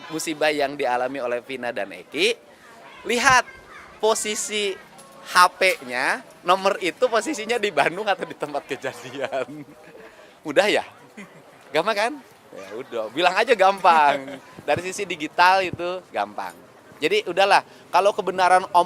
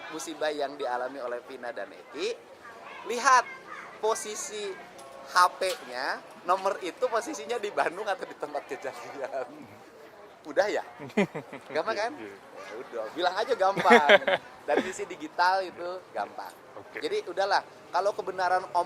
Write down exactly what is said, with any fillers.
musibah yang dialami oleh Vina dan Eki, lihat posisi H P-nya, nomor itu posisinya di Bandung atau di tempat kejadian. Mudah ya? Gampang kan? Ya udah, bilang aja gampang. Dari sisi digital itu gampang. Jadi udahlah, kalau kebenaran om